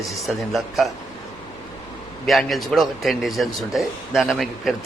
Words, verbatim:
ఇస్తుంది ఇంట్లో బ్యాంగిల్స్ కూడా ఒక టెన్ డిజైన్స్ ఉంటాయి. దాంట్లో మీకు